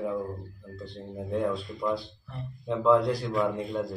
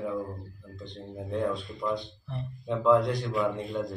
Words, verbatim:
संतोष सिंह ने गया उसके पास, मैं बाजे से बाहर निकला